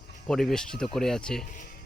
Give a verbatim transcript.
পরিবেষ্টিত করে আছে।